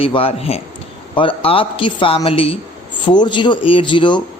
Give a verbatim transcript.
परिवार हैं और आपकी family four zero eight zero